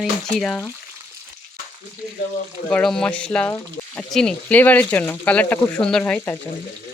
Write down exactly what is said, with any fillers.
জিরা, গরম মশলা আর চিনি ফ্লেভারের জন্য, কালারটা খুব সুন্দর হয় তার জন্য।